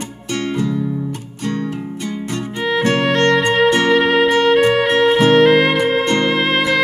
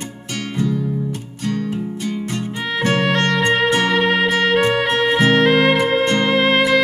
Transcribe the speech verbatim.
(no speech)